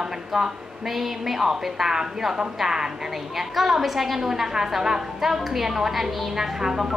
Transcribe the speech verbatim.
มันก็ไม่ไม่ออกไปตามที่เราต้องการอะไรเงี้ยก็ลองไปใช้กันดูนะคะสำหรับเจ้า Clear Note อันนี้นะคะบางคน